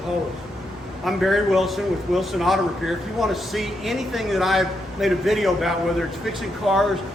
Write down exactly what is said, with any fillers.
Opposed. I'm Barry Wilson with Wilson Auto Repair. If you want to see anything that I've made a video about, whether it's fixing cars,